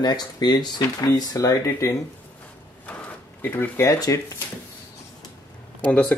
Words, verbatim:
Next page, simply slide it in. It will catch it on the